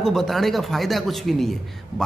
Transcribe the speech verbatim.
को बताने का फायदा कुछ भी नहीं है।